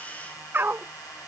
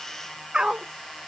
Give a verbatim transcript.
Ow!